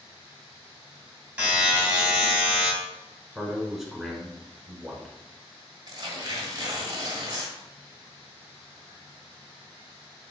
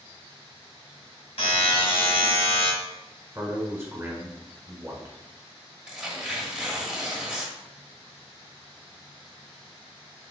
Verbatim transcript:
Carter was grim and white.